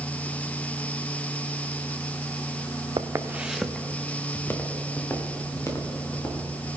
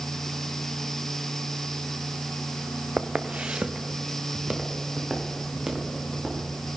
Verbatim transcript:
(no speech)